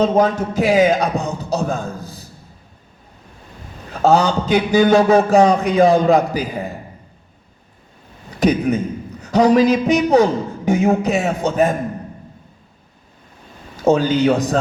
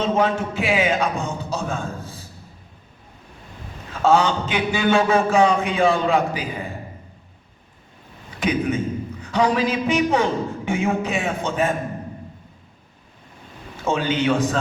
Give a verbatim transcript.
don't want to care about others. आप कितने लोगों का ख्याल रखते हैं? कितने? How many people do you care for them? Only yourself.